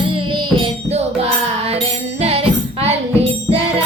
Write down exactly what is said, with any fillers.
ಅಲ್ಲಿ ಎದ್ದು ಬಾರೆಂದರೆ ಅಲ್ಲಿದ್ದರ